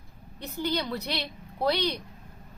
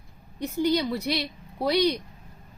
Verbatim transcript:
इसलिए मुझे कोई